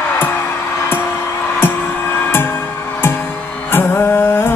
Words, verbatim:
(no speech)